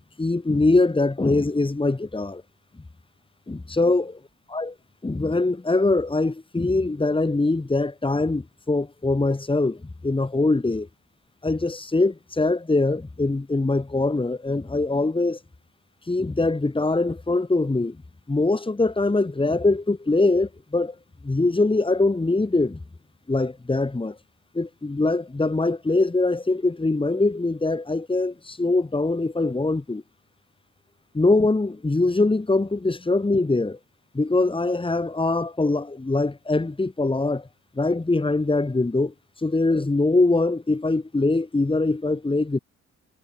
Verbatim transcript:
keep near that place is my guitar. So I, whenever I feel that I need that time for for myself in a whole day, I just sit sat there in in my corner, and I always keep that guitar in front of me. Most of the time I grab it to play it, but usually I don't need it like that much. It like the my place where I sit, it reminded me that I can slow down if I want to. No one usually come to disturb me there, because I have a pala- like empty palette right behind that window, so there is no one. If I play, either if I play